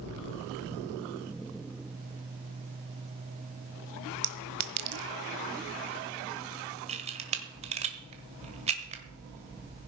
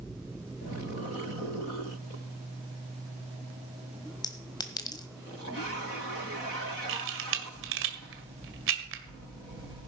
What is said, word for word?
(no speech)